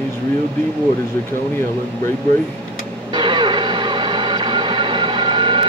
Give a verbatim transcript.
These real deep waters of Coney Island. Bray, bray.